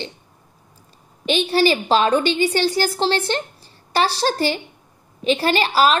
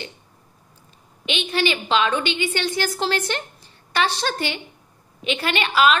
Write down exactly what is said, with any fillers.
এইখানে বারো degree Celsius কমেছে, তার সাথে এখানে আর